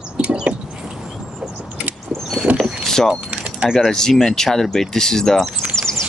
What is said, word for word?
So I got a Z-Man chatterbait. This is the